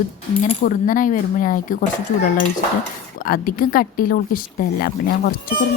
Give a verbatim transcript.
ഇങ്ങനെ കുറുന്നനായി വരുമ്പോൾ ഞാൻ കുറച്ച് ചൂടുവെള്ളം ഒഴിച്ചിട്ട്, അധികം കട്ടിയിൽ ഓൾക്ക് ഇഷ്ടമല്ല, അപ്പം ഞാൻ കുറച്ചൊക്കെ